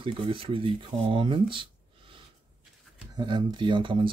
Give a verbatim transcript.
go through the commons and the uncommons